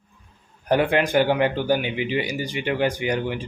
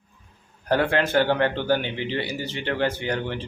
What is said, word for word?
Hello friends, welcome back to the new video. In this video guys, we are going to